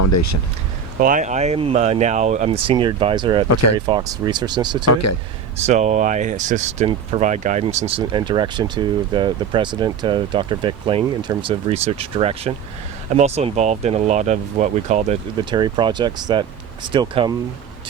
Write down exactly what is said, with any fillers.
Foundation? Well, I, I'm uh, now I'm the senior advisor at the okay. Terry Fox Research Institute. Okay. So I assist and provide guidance and, and direction to the, the president, uh, Doctor Vic Ling, in terms of research direction. I'm also involved in a lot of what we call the, the Terry projects that still come